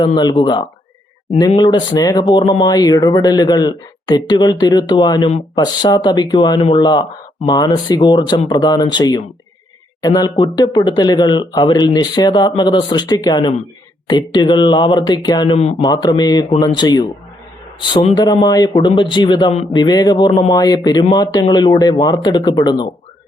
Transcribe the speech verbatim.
നൽകുക. നിങ്ങളുടെ സ്നേഹപൂർണമായ ഇടപെടലുകൾ തെറ്റുകൾ തിരുത്തുവാനും പശ്ചാത്തപിക്കുവാനുമുള്ള മാനസികോർജം പ്രദാനം ചെയ്യും. എന്നാൽ കുറ്റപ്പെടുത്തലുകൾ അവരിൽ നിഷേധാത്മകത സൃഷ്ടിക്കാനും തെറ്റുകൾ ആവർത്തിക്കാനും മാത്രമേ ഗുണം ചെയ്യൂ. സുന്ദരമായ കുടുംബജീവിതം വിവേകപൂർണമായ പെരുമാറ്റങ്ങളിലൂടെ വാർത്തെടുക്കപ്പെടുന്നു.